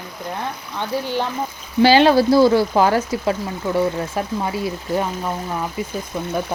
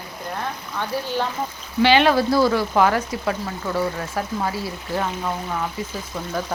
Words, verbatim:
நினைக்கிறேன். அது இல்லாமல் மேலே வந்து ஒரு ஃபாரஸ்ட் டிபார்ட்மெண்ட்டோட ஒரு ரெசார்ட் மாதிரி இருக்குது. அங்கே அவங்க ஆஃபீஸர்ஸ் வந்து